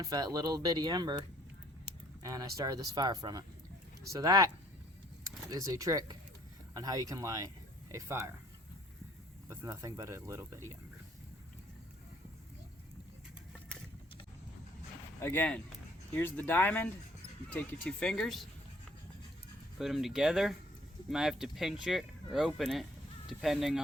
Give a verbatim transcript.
that little bitty ember, and I started this fire from it. So that is a trick on how you can light a fire with nothing but a little bitty ember. Again, here's the diamond. You take your two fingers, put them together. You might have to pinch it or open it depending on